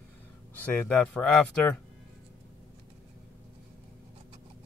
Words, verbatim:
Save that for after.